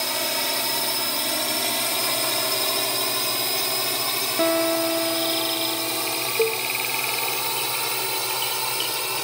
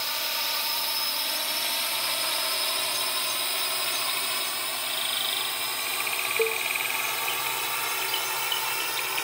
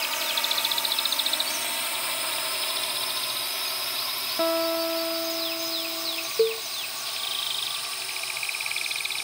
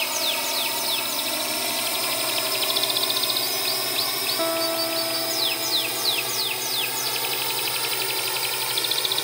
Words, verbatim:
(no speech)